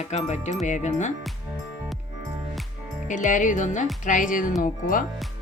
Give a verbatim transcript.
ആക്കാൻ പറ്റും വേഗം. എല്ലാവരും ഇതൊന്ന് ട്രൈ ചെയ്ത് നോക്കുക.